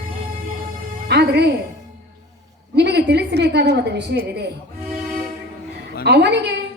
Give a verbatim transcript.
ಆದರೆ ನಿಮಗೆ ತಿಳಿಸಬೇಕಾದ ಒಂದು ವಿಷಯವಿದೆ. ಅವನಿಗೆ